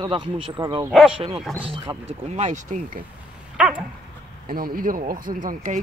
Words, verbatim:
Iedere dag moest ik haar wel wassen, want het gaat natuurlijk onwijs stinken. En dan iedere ochtend dan keek